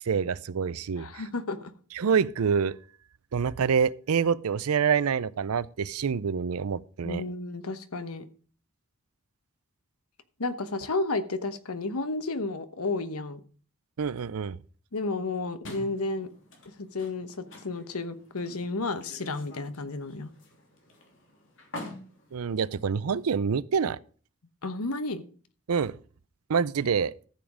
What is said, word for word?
性がすごいし、教育の中で英語って教えられないのかなってシンプルに思ったうね。ん、確かに。なんかさ、上海って確か日本人も多いやん。うんうんうん。でももう全然普通にそっちの中国人は知らんみたいな感じなのよ。うん、いや、てか日本人見てない。あ、ほんまに。うん。マジで、